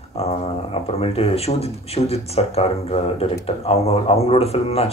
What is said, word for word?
அப்புறமேட்டு ஷூஜித் ஷூஜித் சர்க்காருன்ற டைரக்டர், அவங்க அவங்களோட ஃபிலிம்லாம்